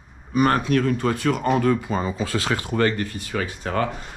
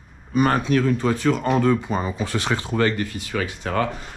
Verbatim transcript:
maintenir une toiture en deux points. Donc on se serait retrouvé avec des fissures, et cetera.